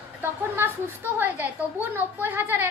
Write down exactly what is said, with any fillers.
তখন মা সুস্থ হয়ে যায়, তবুও নব্বই হাজার